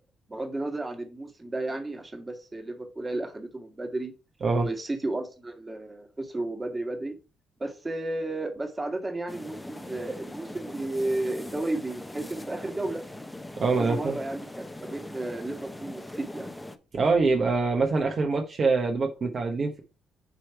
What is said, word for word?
بغض النظر عن الموسم ده يعني، عشان بس ليفربول هي اللي اخدته من بدري اه والسيتي وارسنال آه، خسروا بدري بدري. بس آه، بس عادة يعني الموسم آه، الموسم بي- الدوري بيتحسم في اخر جولة، اه ما كذا انا مرة يعني كانت ما بين آه، ليفربول والسيتي يعني. اه يبقى مثلا اخر ماتش آه، دوبك متعادلين